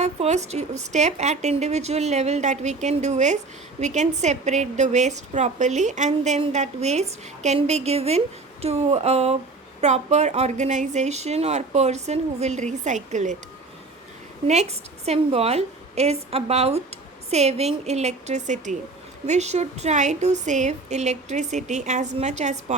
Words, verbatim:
First step at individual level that we can do is we can separate the waste properly, and then that waste can be given to a proper organization or person who will recycle it. Next symbol is about saving electricity. We should try to save electricity as much as possible.